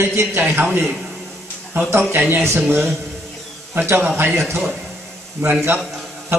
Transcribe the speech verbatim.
จิตใจเขานี่เขาต้องใจแย่เสมอเขาเจ้าอภัยโทษเหมือนกับพระ